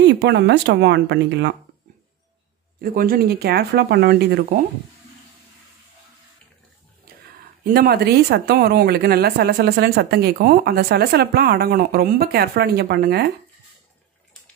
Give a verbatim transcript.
இப்போ நம்ம stove on பண்ணிக்கலாம். இது கொஞ்சம் நீங்கள் கேர்ஃபுல்லாக பண்ண வேண்டியது இருக்கும். இந்த மாதிரி சத்தம் வரும் உங்களுக்கு, நல்லா சல சல சலன்னு சத்தம் கேட்கும். அந்த சலசலப்பெலாம் அடங்கணும். ரொம்ப கேர்ஃபுல்லாக நீங்கள் பண்ணுங்கள்.